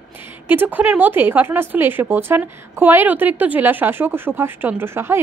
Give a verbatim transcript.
কিছুক্ষণের মধ্যে ঘটনাস্থলে এসে পৌঁছান খোয়াইয়ের অতিরিক্ত জেলা শাসক সুভাষ চন্দ্র সাহা